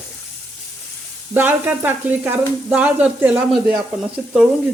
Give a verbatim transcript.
डाळ का टाकली, कारण डाळ जर तेलामध्ये आपण असे तळून घेतली